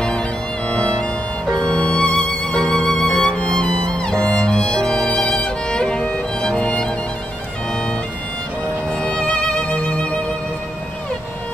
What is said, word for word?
(no speech)